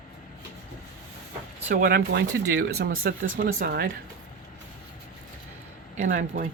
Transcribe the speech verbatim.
So what I'm going to do is I'm going to set this one aside, and I'm going